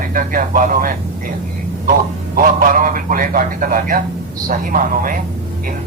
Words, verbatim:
के अखबारों में दो दो अखबारों में बिल्कुल एक आर्टिकल आ गया, सही मानों में इन